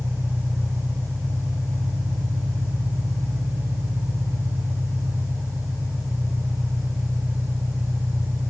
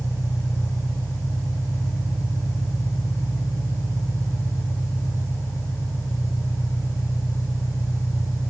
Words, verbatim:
(no speech)